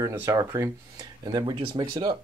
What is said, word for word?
in the sour cream, and then we just mix it up.